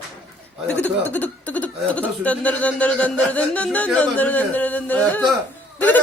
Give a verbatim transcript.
Tıkı tık tıkı tık tıkı tık tıkı tık döndür döndür döndür döndür döndür döndür döndür döndür.